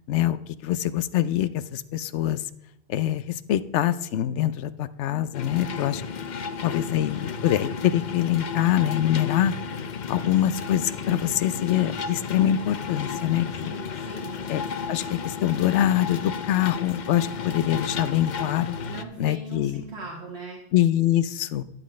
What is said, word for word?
Né, o que que você gostaria que essas pessoas, eh, respeitassem dentro da tua casa, né, que eu acho que talvez aí por aí teria que elencar, né, enumerar algumas coisas que para você seria de extrema importância, né, que, eh, acho que a questão do horário, do carro, eu acho que poderia deixar bem claro, né, Ah, tem esse que carro, né? isso.